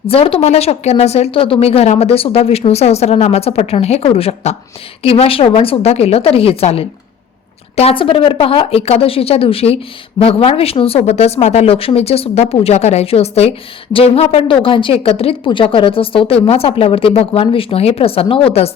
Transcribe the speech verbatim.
जर तुम्हाला शक्य नसेल तर तुम्ही घरामध्ये सुद्धा विष्णू सहस्रनामाचं पठण हे करू शकता किंवा श्रवण सुद्धा केलं तरीही चालेल. त्याचबरोबर पहा, एकादशीच्या दिवशी भगवान विष्णूंसोबतच माता लक्ष्मीची सुद्धा पूजा करायची असते. जेव्हा आपण दोघांची एकत्रित पूजा करत असतो तेव्हाच आपल्यावरती भगवान विष्णू हे प्रसन्न होत असतात.